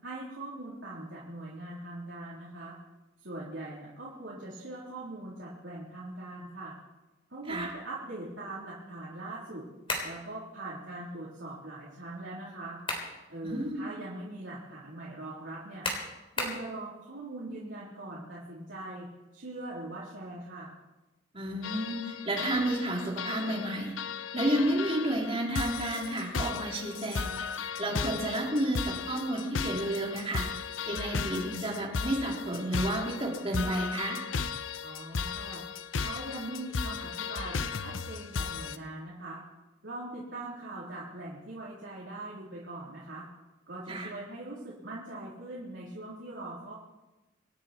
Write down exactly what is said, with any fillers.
ให้ข้อมูลต่ำจากหน่วยงานทางการนะคะส่วนใหญ่ก็ควรจะเชื่อข้อมูลจากแหล่งทางการค่ะเพราะมันจะอัปเดตตามหลักฐานล่าสุดแล้วก็ผ่านการตรวจสอบหลายชั้นแล้วนะคะเออถ้ายังไม่มีหลักฐานใหม่รองรับเนี่ยควรจะรอข้อมูลยืนยันก่อนตัดสินใจเชื่อหรือว่าแชร์ค่ะอืมแล้วถ้ามีข่าวสุขภาพใหม่ๆแล้วยังไม่มีหน่วยงานทางการค่ะออกมาชี้แจงเราควรจะรับมือกับข้อมูลที่เปลี่ยนเร็วๆนะคะยังไงดีจะแบบไม่สับสนหรือว่าวิตกเกินไปคะถ้ายังไม่มีคำอธิบายชัดเจนจากหน่วยงานนะคะลองติดตามข่าวจากแหล่งที่ไว้ใจได้ดูไปก่อนนะคะก็จะช่วยให้รู้สึกมั่นใจขึ้นในช่วงที่รอข้อ